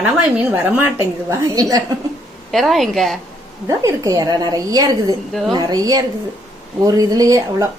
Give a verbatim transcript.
கணவாய் மீன் வரமாட்டேங்குது வாயில. எறா எங்க இதோ இருக்கு, எறா நிறைய இருக்குது, நிறைய இருக்குது ஒரு இதுலயே அவ்வளவு.